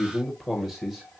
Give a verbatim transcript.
all the promises